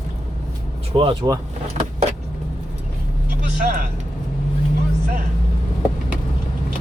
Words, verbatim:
좋아 좋아.